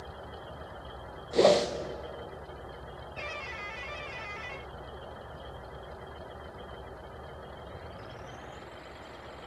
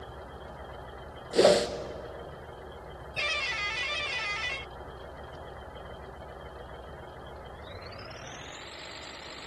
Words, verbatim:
(no speech)